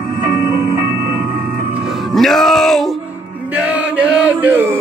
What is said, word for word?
No! No, no, no!